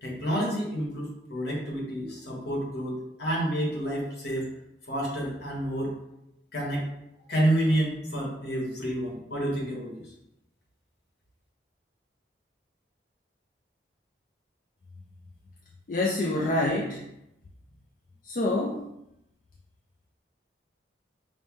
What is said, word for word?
Technology improves productivity, support growth, and make life safe, faster, and more connect, convenient for everyone. What do you think about this? Yes, you're right. So,